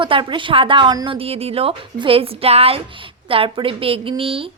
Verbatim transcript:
তারপরে সাদা অন্ন দিয়ে দিল, ভেজ ডাল, তারপরে বেগনি,